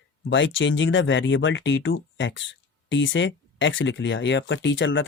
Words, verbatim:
By changing the variable T to x. T से x लिख लिया, ये आपका टी चल रहा